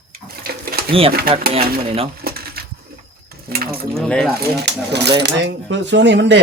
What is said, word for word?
เงียบคักยังมื้อนี้เนาะ ช่วงแรกช่วงแรกเพื่อช่วงนี้มันเด็